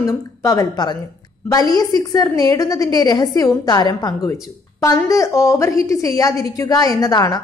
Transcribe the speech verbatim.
എന്നും പവൽ പറഞ്ഞു. വലിയ സിക്സർ നേടുന്നതിന്റെ രഹസ്യവും താരം പങ്കുവച്ചു. പന്ത് ഓവർ ഹിറ്റ് ചെയ്യാതിരിക്കുക എന്നതാണ്